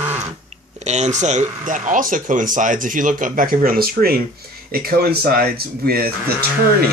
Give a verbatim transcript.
And so that also coincides, if you look back over on the screen, it coincides with the turning